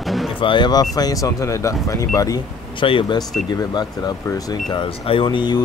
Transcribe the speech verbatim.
if I ever find something like that for anybody, try your best to give it back to that person, because I only use